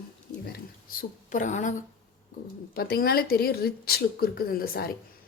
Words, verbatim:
பாருங்க, சூப்பரான பார்த்தீங்கனாலே தெரியும் ரிச் லுக் இருக்குது இந்த சாரீ.